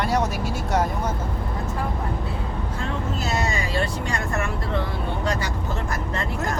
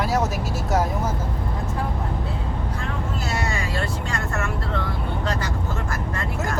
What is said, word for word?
많이 하고 다니니까 용하다. 다 차오고 안 돼. 한국에 열심히 하는 사람들은 뭔가 다 덕을 받는다니까. 그러니까